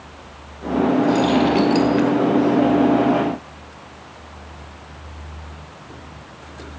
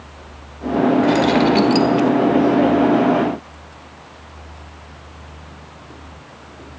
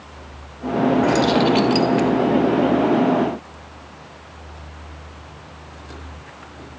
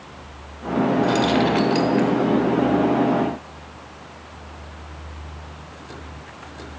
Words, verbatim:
(no speech)